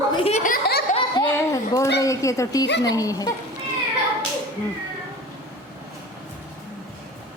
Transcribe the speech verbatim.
ये बोल रही है कि ये तो ठीक नहीं है।